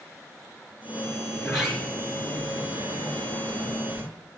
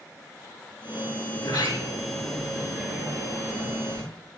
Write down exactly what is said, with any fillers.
(no speech)